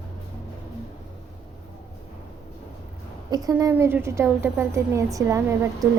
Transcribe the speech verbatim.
এখানে আমি রুটিটা উল্টে পাল্টে নিয়েছিলাম, এবার তুলে